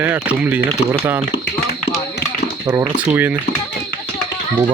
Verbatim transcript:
Trumli na turtan. Ror tsuin.